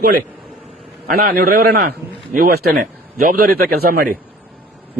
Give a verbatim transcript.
ಅಣ್ಣ ನೀವು ಡ್ರೈವರ್ ಅಣ್ಣ ನೀವು ಅಷ್ಟೇನೆ ಜವಾಬ್ದಾರಿಯುತ ಕೆಲಸ ಮಾಡಿ.